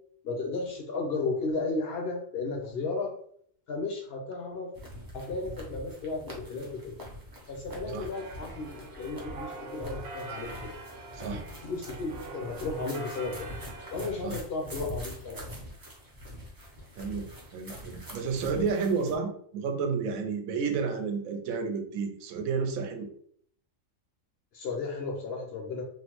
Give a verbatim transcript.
ما تقدرش تأجر وكيل أي حاجة لأنك زيارة، فمش هتعرف هتلاقي نفسك ما بس طلعت الوكيلات وكده. فالسكنات اللي معاك حقي لأن مش كتير هتروح عليك صح؟ مش كتير هتروح عليك بسبب وأنا مش عارف تعرف تروح عليك طبعا. جميل بس السعودية حلوة صح؟ بغض يعني بعيدا عن الجانب الديني، السعودية نفسها حلوة. السعودية حلوة بصراحة ربنا.